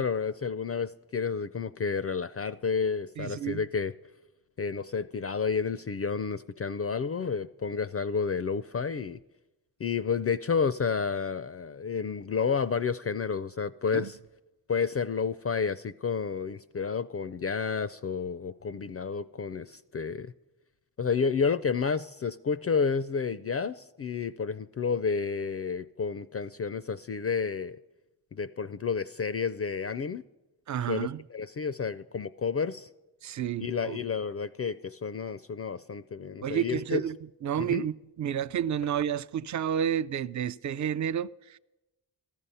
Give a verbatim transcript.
La verdad, si alguna vez quieres así como que relajarte, Sí, estar así sí. de que, eh, no sé, tirado ahí en el sillón escuchando algo, eh, pongas algo de lo-fi y, y pues de hecho, o sea, engloba varios géneros, o sea, puedes, puede ser lo-fi así como inspirado con jazz o, o combinado con este, o sea, yo, yo lo que más escucho es de jazz y, por ejemplo, de, con canciones así de de, por ejemplo, de series de anime. Suelo Ajá, escuchar así, o sea, como covers. Y sí. la, y la verdad que, que suena, suena bastante bien. O sea, Oye, y qué es, chévere. es- No, mi- ujú. mira que no, no había escuchado de, de, de este género.